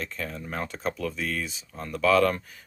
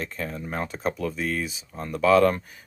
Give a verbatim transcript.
I can mount a couple of these on the bottom,